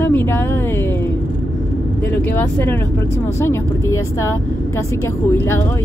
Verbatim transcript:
La mirada de, de lo que va a hacer en los próximos años, porque ya está casi que jubilado.